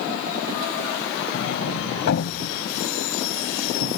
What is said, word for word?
(no speech)